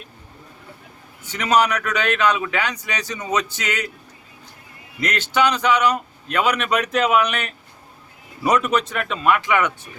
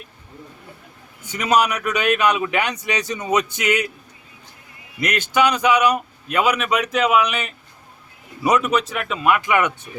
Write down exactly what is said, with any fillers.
Cinema నటుడై నాలుగు డ్యాన్స్లు వేసి నువ్వు వచ్చి నీ ఇష్టానుసారం ఎవరిని పడితే వాళ్ళని నోటుకొచ్చినట్టు మాట్లాడచ్చు.